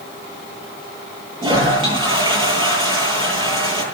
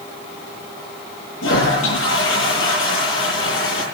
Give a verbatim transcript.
(no speech)